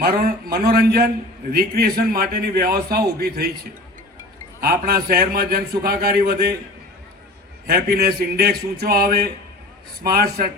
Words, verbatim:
મનોરંજન રિક્રિએશન માટેની વ્યવસ્થા ઊભી થઈ છે. આપણા શહેરમાં જન સુખાકારી વધે, હેપીનેસ ઇન્ડેક્સ ઊંચો આવે, સ્માર્ટ